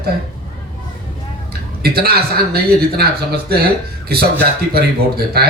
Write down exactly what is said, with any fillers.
इतना आसान नहीं है जितना आप समझते हैं कि सब जाति पर ही वोट देता है।